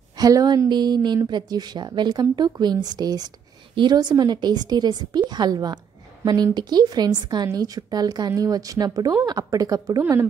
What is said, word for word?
Hello అండి, నేను Pratyusha. Welcome to queens taste. ఈరోజు మన టేస్టీ రెసిపీ హల్వా. మన ఇంటికి ఫ్రెండ్స్ కానీ చుట్టాలు కానీ వచ్చినప్పుడు అప్పటికప్పుడు మనం